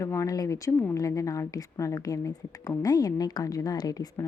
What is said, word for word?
ஒரு வானலை வச்சு மூணுலேருந்து நாலு டீஸ்பூன் அளவுக்கு எண்ணெய் சேர்த்துக்கோங்க. எண்ணெய் காஞ்சதும் அரை டீஸ்பூன்